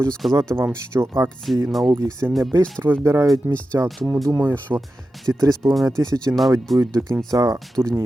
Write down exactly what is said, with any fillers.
Хочу сказати вам, що акції на о ел ікс не швидко розбирають місця, тому думаю, що ці три з половиною тисячі навіть будуть до кінця турніру.